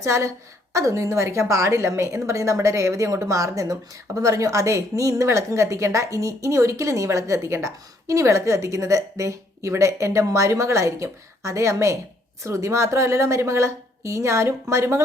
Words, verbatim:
വരച്ചാൽ അതൊന്നും ഇന്ന് വരയ്ക്കാൻ പാടില്ലമ്മേ എന്ന് പറഞ്ഞ് നമ്മുടെ രേവതി അങ്ങോട്ട് മാറി നിന്നു. അപ്പം പറഞ്ഞു, അതെ നീ ഇന്ന് വിളക്കും കത്തിക്കണ്ട, ഇനി ഇനി ഒരിക്കലും നീ വിളക്ക് കത്തിക്കണ്ട. ഇനി വിളക്ക് കത്തിക്കുന്നത് ദേ ഇവിടെ എൻ്റെ മരുമകളായിരിക്കും. അതെ അമ്മേ, ശ്രുതി മാത്രമല്ലല്ലോ മരുമകള്, ഈ ഞാനും മരുമകൾ